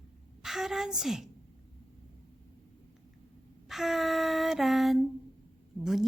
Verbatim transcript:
파란색. 파란 무늬